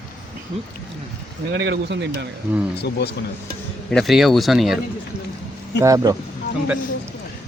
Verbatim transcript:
ఎందుకంటే ఇక్కడ కూర్చొని తింటాను కదా సూప్ పోసుకునేది ఇక్కడ ఫ్రీగా కూర్చొని ఇయ్యారు కదా బ్రో అంతే